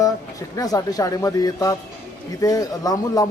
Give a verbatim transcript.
शिकण्यासाठी शाळेमध्ये येतात. इथे लांबून लांबून